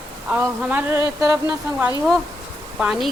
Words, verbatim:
और हमारे तरफ ना संगवारी हो पानी